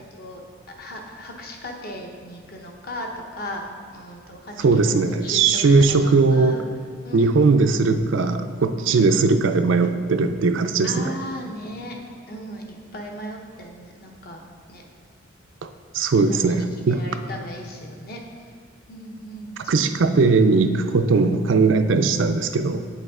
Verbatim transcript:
博士課程に行くのかとか、そうですね、就職を日本でするかこっちでするかで迷ってるっていう形ですね。ああね、うん、いっぱい迷ってて、なんかね、そうですね。やれたらいいですよね。博士課程に行くことも考えたりしたんですけど、